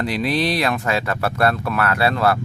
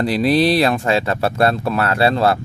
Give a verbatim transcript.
Ini yang saya dapatkan kemarin waktu